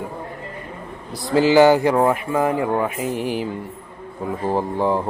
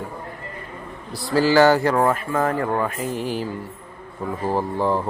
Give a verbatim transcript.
ബിസ്മില്ലാഹിർ റഹ്മാനിർ റഹീം. ഖുൽ ഹുവല്ലാഹു